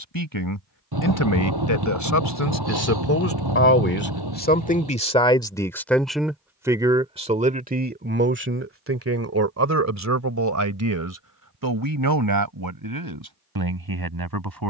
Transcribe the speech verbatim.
speaking, intimate that the substance is supposed always something besides the extension, figure, solidity, motion, thinking, or other observable ideas, though we know not what it is. He had never before